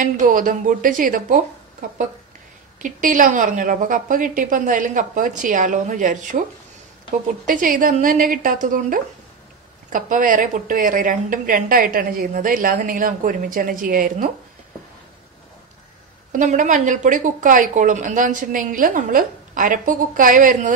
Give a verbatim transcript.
ഞാൻ ഗോതമ്പൂട്ട് ചെയ്തപ്പോ കപ്പ കിട്ടിയില്ല എന്ന് പറഞ്ഞല്ലോ. അപ്പൊ കപ്പ കിട്ടിയപ്പോ എന്തായാലും കപ്പ ചെയ്യാലോ എന്ന് വിചാരിച്ചു. അപ്പൊ പുട്ട് ചെയ്ത് അന്ന് തന്നെ കിട്ടാത്തതുകൊണ്ട് കപ്പ വേറെ പുട്ട് വേറെ രണ്ടും രണ്ടായിട്ടാണ് ചെയ്യുന്നത്. ഇല്ലാന്നുണ്ടെങ്കിൽ നമുക്ക് ഒരുമിച്ച് തന്നെ ചെയ്യായിരുന്നു. അപ്പൊ നമ്മുടെ മഞ്ഞൾപ്പൊടി കുക്കായിക്കോളും. എന്താന്ന് വെച്ചിട്ടുണ്ടെങ്കിൽ നമ്മള് അരപ്പ് കുക്കായി വരുന്നത്